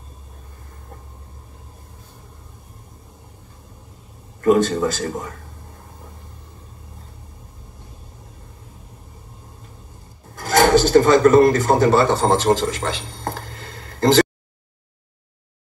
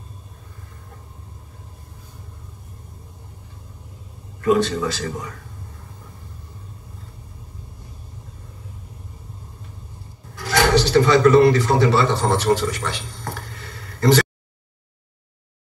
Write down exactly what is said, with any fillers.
রঞ্জিবা সেবার Es ist dem Feind gelungen, die Front in breiter Formation zu durchbrechen.